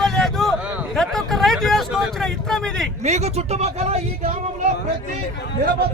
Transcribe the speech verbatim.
లేదు. ప్రతి ఒక్క రైతు వేసుకోవచ్చిన ఇత్తనం ఇది. మీకు చుట్టుపక్కల ఈ గ్రామంలో ప్రతి